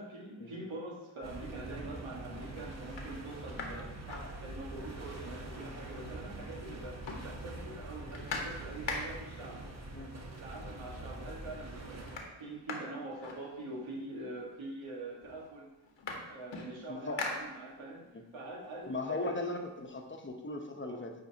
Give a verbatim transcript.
Vi poros para mí, ada yang memanfaatkan dan untuk pada tak menunggu untuk yang sudah kita saya tidak tidak tahu dari mana bisa cara macam mereka di di dalam seperti di di تقفل ما هو ده اللي انا كنت بخطط له طول الفتره اللي فاتت.